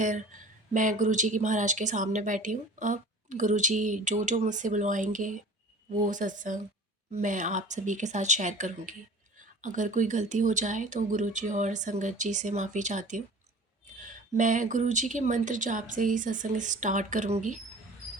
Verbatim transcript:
फिर मैं गुरुजी की महाराज के सामने बैठी हूँ। अब गुरुजी जो जो मुझसे बुलवाएंगे वो सत्संग मैं आप सभी के साथ शेयर करूँगी। अगर कोई गलती हो जाए तो गुरुजी और संगत जी से माफ़ी चाहती हूँ। मैं गुरुजी के मंत्र जाप से ही सत्संग स्टार्ट करूँगी।